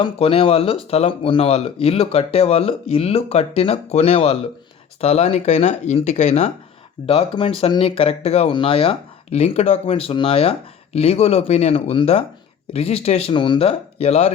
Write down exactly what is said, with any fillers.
స్థలం కొనేవాళ్ళు, స్థలం ఉన్నవాళ్ళు. ఇల్లు కట్టేవాళ్ళు, ఇల్లు కట్టిన కొనేవాళ్ళు. స్థలానికైనా ఇంటికైనా డాక్యుమెంట్స్ అన్నీ కరెక్ట్గా ఉన్నాయా, లింక్ డాక్యుమెంట్స్ ఉన్నాయా, లీగల్ ఒపీనియన్ ఉందా, రిజిస్ట్రేషన్ ఉందా, ఎలా